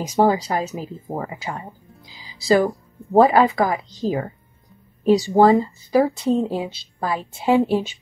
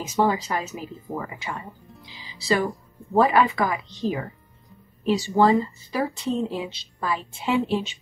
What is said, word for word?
a smaller size maybe for a child. So what I've got here is one thirteen inch by ten inch